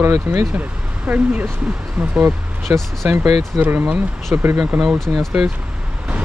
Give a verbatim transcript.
Управлять умеете? Конечно. Ну вот, сейчас сами поедете за рулем, ладно? Чтобы ребенка на улице не оставить.